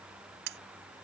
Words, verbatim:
(no speech)